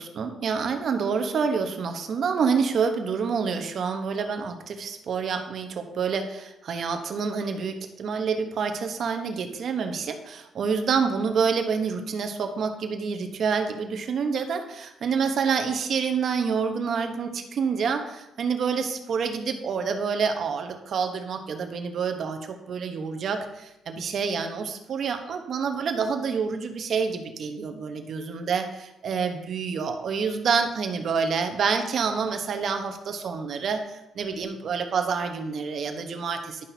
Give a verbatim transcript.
Ya, aynen doğru söylüyorsun aslında ama, hani, şöyle bir durum oluyor. Şu an, böyle, ben aktif spor yapmayı çok, böyle, hayatımın, hani, büyük ihtimalle bir parçası hâline getirememişim. O yüzden bunu, böyle, bir, hani, rutine sokmak gibi değil, ritüel gibi düşününce de, hani, mesela iş yerinden yorgun argın çıkınca, hani, böyle, spora gidip orada, böyle, ağırlık kaldırmak ya da beni, böyle, daha çok, böyle, yoracak, ya, bir şey, yani, o sporu yapmak bana, böyle, daha da yorucu bir şey gibi geliyor, böyle, gözümde eee, büyüyor. O yüzden, hani, böyle, belki ama mesela hafta sonları, ne bileyim, böyle, pazar günleri ya da cumartesi